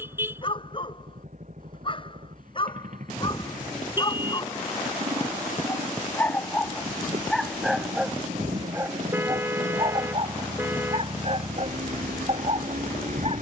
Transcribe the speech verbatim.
(no speech)